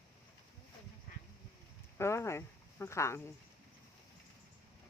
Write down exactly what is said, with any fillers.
เออเหรอข้างๆ